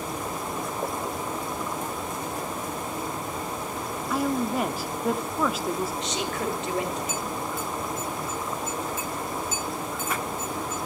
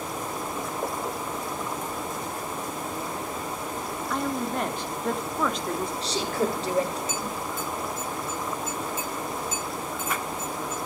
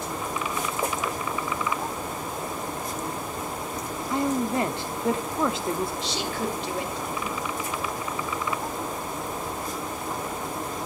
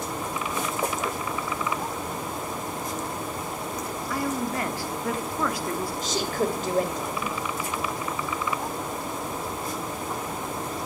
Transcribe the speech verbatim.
I only meant that of course there was... She couldn't do anything.